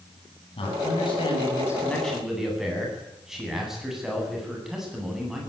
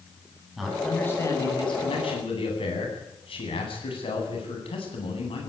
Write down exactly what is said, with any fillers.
Not understanding his connection with the affair, she asked herself if her testimony might